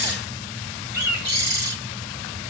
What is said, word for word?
(no speech)